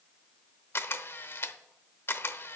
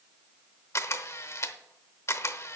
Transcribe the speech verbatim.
(no speech)